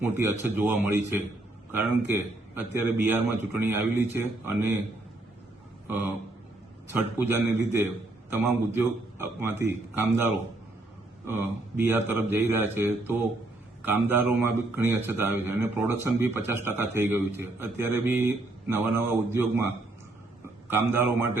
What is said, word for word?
મોટી અછત જોવા મળી છે, કારણ કે અત્યારે બિહારમાં ચૂંટણી આવેલી છે અને છઠ પૂજાને લીધે તમામ ઉદ્યોગમાંથી કામદારો બિહાર તરફ જઈ રહ્યા છે, તો કામદારોમાં બી ઘણી અછત આવે છે અને પ્રોડક્શન બી પચાસ ટકા થઈ ગયું છે. અત્યારે બી નવા નવા ઉદ્યોગમાં કામદારો માટે